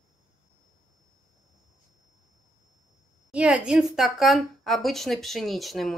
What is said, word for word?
И один стакан обычной пшеничной муки.